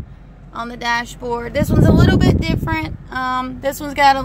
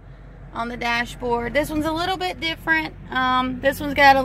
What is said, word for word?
on the dashboard. This one's a little bit different. Um, this one's got a